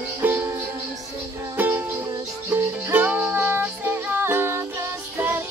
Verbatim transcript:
(no speech)